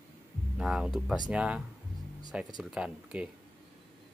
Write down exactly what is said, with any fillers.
Nah, untuk bassnya saya kecilkan. Oke.